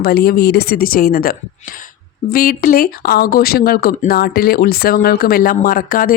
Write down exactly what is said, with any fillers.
വലിയ വീട് സ്ഥിതി ചെയ്യുന്നത്. വീട്ടിലെ ആഘോഷങ്ങൾക്കും നാട്ടിലെ ഉത്സവങ്ങൾക്കുമെല്ലാം മറക്കാതെ